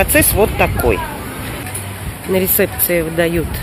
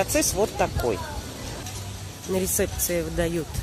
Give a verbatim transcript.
Процесс вот такой. На рецепции выдают